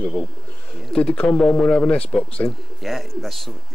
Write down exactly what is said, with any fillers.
Yeah. Did the combine want to have an S box then? Yeah, that's